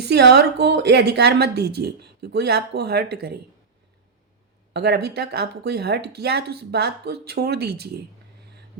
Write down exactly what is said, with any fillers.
किसी और को ये अधिकार मत दीजिए कि कोई आपको हर्ट करे। अगर अभी तक आपको कोई हर्ट किया है तो उस बात को छोड़ दीजिए।